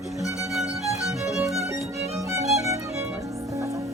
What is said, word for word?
(no speech)